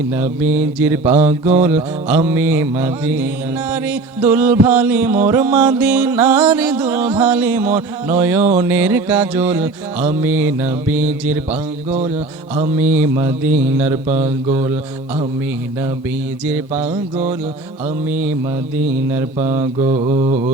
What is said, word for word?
নবীজির পাগল আমি মদিনারে দুলভালি মোর মদিনারে দুলভালি মোর নয়নের কাজল আমি নবীজির পাগল আমি মদিনার পাগল আমি নবীজির পাগল আমি মদিনার পাগল।